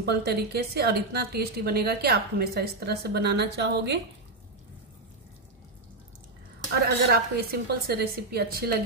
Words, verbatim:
Simple तरीके से और इतना टेस्टी बनेगा कि आप हमेशा इस तरह से बनाना चाहोगे। और अगर आपको ये सिंपल से रेसिपी अच्छी लगी